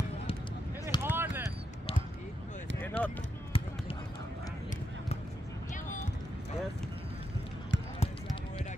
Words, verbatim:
Not. Yes.